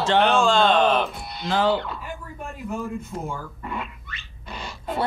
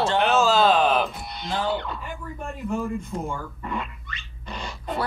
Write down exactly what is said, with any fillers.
Hell up. No. Everybody voted for